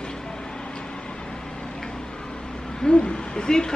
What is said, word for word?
Hmm. Is it